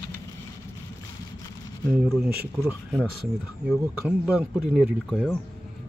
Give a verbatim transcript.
네, 이런 식으로 해놨습니다. 요거 금방 뿌리 내릴 거예요.